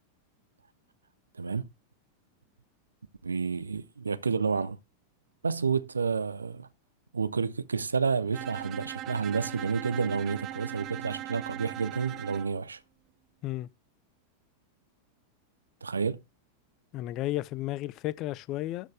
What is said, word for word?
تمام. بي- بيأكدوا اللي هو عمله بس. وت... وكريستالا بيطلع هيبقى شكلها هندسي جميل جدا لو نيتها كويسة، وبيطلع شكلها قبيح جدا لو نية وحشة. مم. تخيل. انا جاية في دماغي الفكرة شوية،